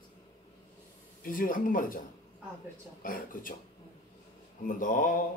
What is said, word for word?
빈승이 한 번만 했잖아. 아, 그렇죠. 네, 그렇죠. 음. 한 번 더.